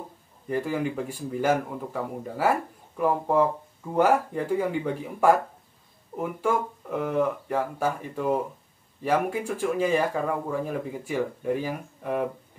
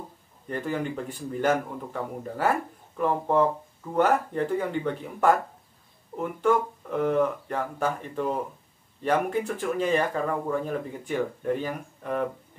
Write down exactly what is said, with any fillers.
yaitu yang dibagi sembilan untuk tamu undangan. Kelompok dua yaitu yang dibagi empat untuk uh, ya entah itu ya mungkin cucunya ya, karena ukurannya lebih kecil dari yang uh,